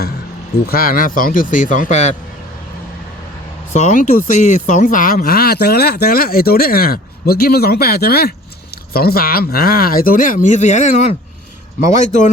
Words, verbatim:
ดูค่านะ สองจุดสี่สองแปด สองจุดสี่สองสาม อ่าเจอแล้วเจอแล้วไอ้ตัวเนี้ยอ่าเมื่อกี้มันสองแปดใช่ไหมสองสามอ่าไอ้ตัวเนี้ยมีเสียแน่นอนมาไว้ตัว